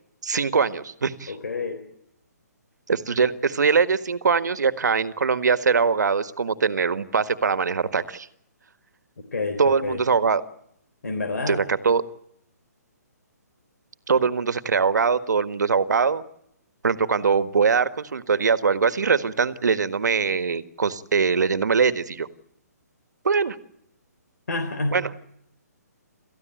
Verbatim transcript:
Cinco años. Ok. Estudié, estudié leyes cinco años y acá en Colombia ser abogado es como tener un pase para manejar taxi. Ok, Todo ok. el mundo es abogado. ¿En Entonces verdad? acá todo, todo el mundo se cree abogado, todo el mundo es abogado. Por ejemplo, cuando voy a dar consultorías o algo así, resultan leyéndome, cos- eh, leyéndome leyes y yo, bueno, bueno,